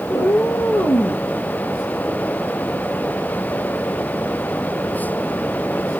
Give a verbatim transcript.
(no speech)